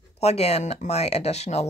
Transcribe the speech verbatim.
plug in my additional